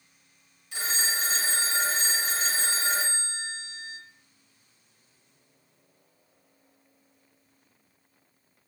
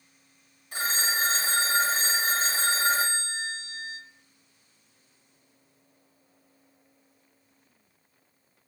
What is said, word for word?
(no speech)